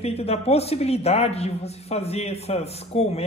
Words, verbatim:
respeito da possibilidade de você fazer essas colmeias